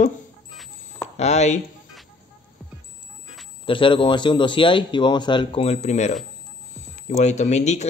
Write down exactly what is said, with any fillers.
Hay. Tercero con el segundo si hay. Y vamos a ver con el primero. Igualito me indica